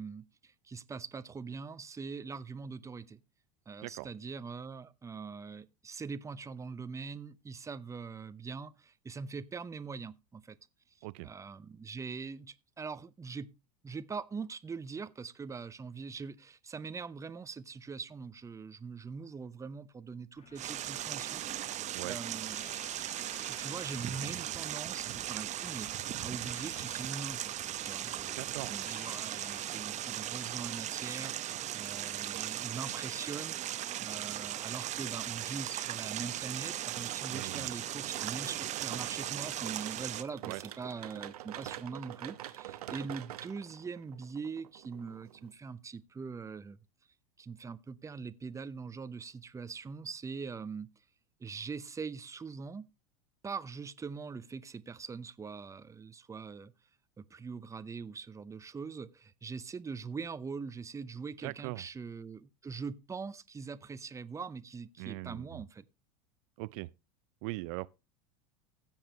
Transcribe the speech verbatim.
mmh, qui se passe pas trop bien, c'est l'argument d'autorité. Heu, D'accord. c'est-à-dire, heu heu, c'est des pointures dans le domaine, ils savent, heu, bien et ça me fait perdre mes moyens, en fait. OK. Hem, j'ai j alors j'ai j'ai pas honte de le dire parce que, bah, j'ai envie j'ai ça m'énerve vraiment cette situation donc je je me je m'ouvre vraiment pour donner toutes les clés de compréhension. Ouais. Hem, tu vois, j'ai même tendance, ça paraît fou, mais à oublier qu'ils sont humains, quoi, tu vois? D'accord. C'est-à-dire, heu, qu'ils qu'ils restent dans la matière, heu, ils m'impressionnent, heu, alors que, ben, on vit sur la même planète, ça permettrait de faire Mmh. les courses sur le même supermarché que moi, enfin bref, voilà quoi, Ouais. c'est pas, heu, ils tombent pas sur main non plus et le deuxième biais qui me qui me fait un petit peu, heu, qui me fait un peu perdre les pédales dans ce genre de situation, c'est, hem, j'essaye souvent, par justement le fait que ces personnes soient, heu, soient, heu heu, plus haut gradées ou ce genre de choses, j'essaie de jouer un rôle, j'essaie de jouer quelqu'un que D'accord. je que je pense qu'ils apprécieraient voir, mais qui qui est pas moi, Mmh. en fait. OK. Oui, alors